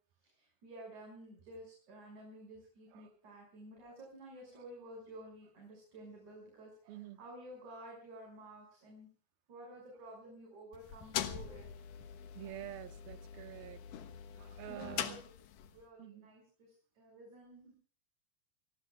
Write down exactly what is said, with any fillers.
We have done just randomly just keep make packing. But as of now, your story was really understandable because Mm-hmm. how you got your marks and what was the problem you overcome through it. Yes, that's correct. That Um, was really nice to s- uh, listen.